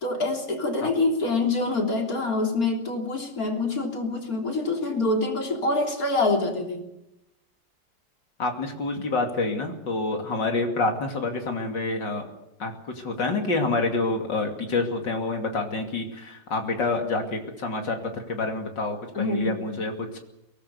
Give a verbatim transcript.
तो ऐसे एक होता है ना कि फ्रेंड जोन होता है, तो हाँ उसमें तू पूछ मैं पूछूं, तू पूछ मैं पूछूं, तो उसमें दो तीन क्वेश्चन और एक्स्ट्रा याद हो जाते थे। आपने स्कूल की बात करी ना, तो हमारे प्रार्थना सभा के समय पे अ, आ, कुछ होता है ना कि हमारे जो टीचर्स होते हैं वो हमें बताते हैं कि आप बेटा जाके कुछ समाचार पत्र के बारे में बताओ, कुछ पहेलियाँ हम्म। पूछो या कुछ